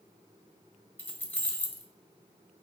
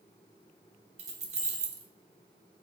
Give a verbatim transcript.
(no speech)